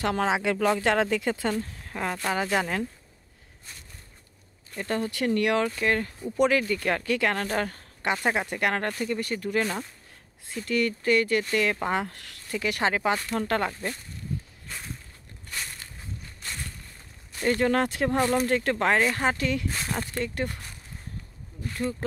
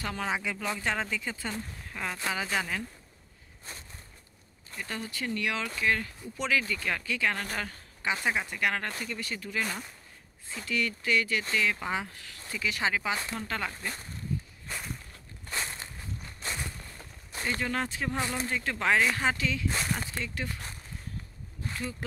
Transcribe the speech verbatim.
আমার আগের ব্লগ যারা দেখেছেন তারা জানেন এটা হচ্ছে নিউ ইয়র্কের উপরের দিকে আর কি, কানাডার কাছাকাছি, কানাডার থেকে বেশি দূরে না। সিটিতে যেতে পাঁচ থেকে সাড়ে পাঁচ ঘন্টা লাগবে। এই জন্য আজকে ভাবলাম যে একটু বাইরে হাঁটি, আজকে একটু ঢুকলাম।